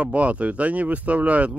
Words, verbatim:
Зарабатывают, они выставляют.